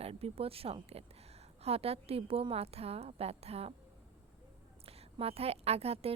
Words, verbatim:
আকার, বিপদ সংকেত। হঠাৎ তীব্র মাথা ব্যথা, মাথায় আঘাতের